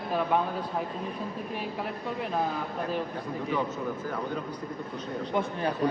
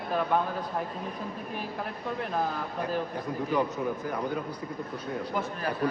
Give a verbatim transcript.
তারা Bangladesh high commission থেকে collect করবে না আপনাদের অফিস থেকে? দুটো অপশন আছে, আমাদের অফিস থেকে তো প্রশ্নই আসে।